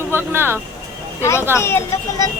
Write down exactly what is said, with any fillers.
बघ ना ते बघा येलो कलर